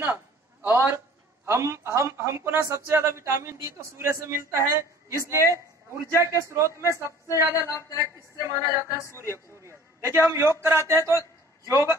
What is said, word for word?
ना। और हम हम हमको ना सबसे ज्यादा विटामिन डी तो सूर्य से मिलता है, इसलिए ऊर्जा के स्रोत में सबसे ज्यादा लाभदायक किससे माना जाता है? सूर्य को। देखिए हम योग कराते हैं तो योग